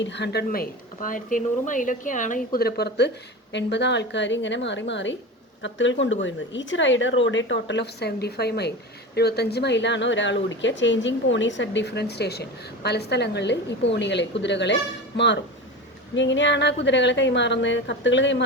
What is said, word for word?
Eight hundred mile. അപ്പോൾ ആയിരത്തി എണ്ണൂറ് മൈലൊക്കെയാണ് ഈ കുതിരപ്പുറത്ത് എൺപത് ആൾക്കാർ ഇങ്ങനെ മാറി മാറി കത്തുകൾ കൊണ്ടുപോയിരുന്നത്. Each rider road A total of seventy five mile. എഴുപത്തഞ്ച് മൈലാണ് ഒരാൾ ഓടിക്കുക. Changing ponies at different station. പല സ്ഥലങ്ങളിൽ ഈ പോണികളെ കുതിരകളെ മാറും. ഇനി എങ്ങനെയാണ് ആ കുതിരകളെ കൈമാറുന്നത്? കത്തുകൾ കൈമാറുന്നത്